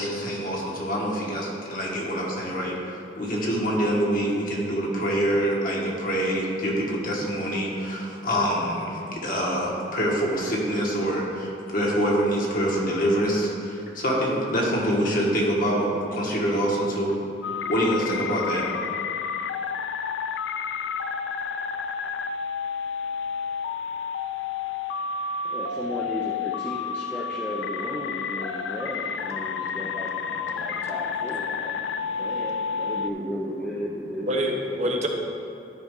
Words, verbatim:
thing also too. I don't know if you guys like get what I'm saying, right? We can choose one day of the week. We can do the prayer, like to pray, give people testimony, um, uh, prayer for sickness or prayer for whoever needs prayer for deliverance. So I think that's something we should think about, consider also too. What do you guys think about that? Well, if someone needs to critique the structure of the room, you know, well, just go like, like top four. That would be really good. What do you, what do you